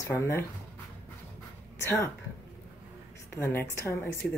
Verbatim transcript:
from the top. So the next time I see this